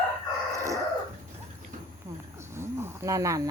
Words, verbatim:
นั่น